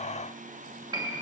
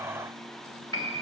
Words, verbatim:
(no speech)